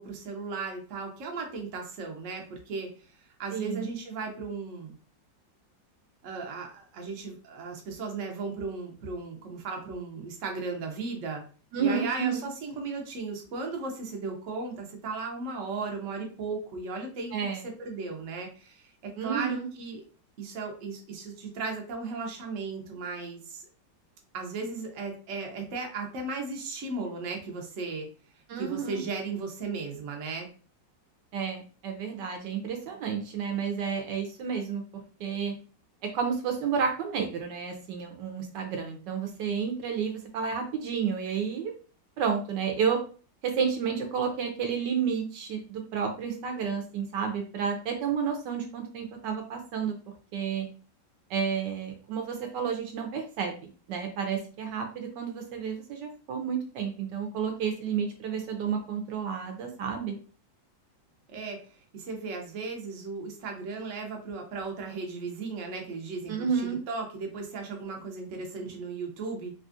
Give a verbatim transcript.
pro celular e tal, que é uma tentação, né? Porque às Sim. vezes a gente vai para um... A, a, a gente, as pessoas, né, vão para um, para um, como fala, para um Instagram da vida, uhum. e aí, ah, é só cinco minutinhos. Quando você se deu conta, você tá lá uma hora, uma hora e pouco, e olha o tempo é. que você perdeu, né? É claro uhum. que isso, é, isso, isso te traz até um relaxamento, mas às vezes é, é até, até mais estímulo, né, que você, que uhum. você gera em você mesma, né? É, é verdade, é impressionante, né? Mas é, é isso mesmo, porque é como se fosse um buraco negro, né? Assim, um Instagram. Então você entra ali, você fala, é rapidinho, e aí pronto, né? Eu, recentemente, eu coloquei aquele limite do próprio Instagram, assim, sabe? Pra até ter uma noção de quanto tempo eu tava passando, porque, é, como você falou, a gente não percebe, né? Parece que é rápido e quando você vê, você já ficou muito tempo. Então eu coloquei esse limite pra ver se eu dou uma controlada, sabe? É, e você vê, às vezes, o Instagram leva para outra rede vizinha, né, que eles dizem, pro uhum. TikTok, depois você acha alguma coisa interessante no YouTube,